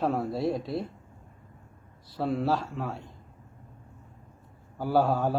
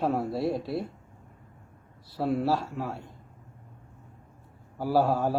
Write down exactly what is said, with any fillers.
অনুষ্ঠান অনুযায়ী এটি সুন্নাহ নয়। আল্লাহু আ'লাম।